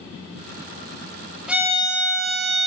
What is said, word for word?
(no speech)